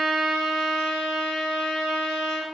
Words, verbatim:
(no speech)